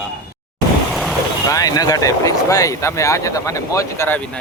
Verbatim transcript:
કાંઈ ન ઘટે પ્રિન્સભાઈ, તમે આજે તો મને મોજ કરાવી નાખી.